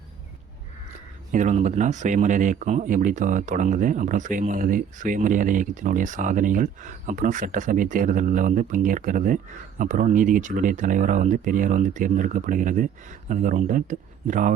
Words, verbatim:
இதில் வந்து பார்த்திங்கன்னா சுயமரியாதை இயக்கம் எப்படி தொ தொடங்குது அப்புறம் சுயமரியாதை சுயமரியாதை இயக்கத்தினுடைய சாதனைகள், அப்புறம் சட்டசபை தேர்தலில் வந்து பங்கேற்கிறது, அப்புறம் நீதி கட்சிகளுடைய தலைவராக வந்து பெரியார் வந்து தேர்ந்தெடுக்கப்படுகிறது. அதுக்கப்புறம் திராவிட